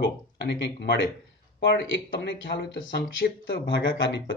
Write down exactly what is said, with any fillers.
અને કંઈક મળે, પણ એક તમને ખ્યાલ હોય તો સંક્ષિપ્ત ભાગાકારની